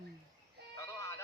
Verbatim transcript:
เขาโทรหา